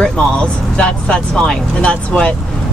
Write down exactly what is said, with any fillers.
malls. That's that's fine, and that's what